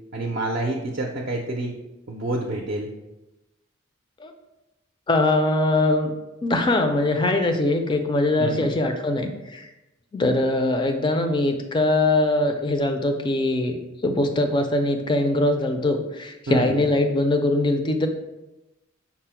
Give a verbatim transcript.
आणि मलाही तिच्यातनं काहीतरी बोध भेटेल. अ, हां, म्हणजे आहे तशी एक एक मजेदारशी हं. अशी आठवण आहे. तर अ, एकदा ना मी इतका हे झालो होतो, की पुस्तक वाचताना इतका एन्ग्रॉस झालो होतो, की हं. आईने लाईट बंद करून दिली होती तर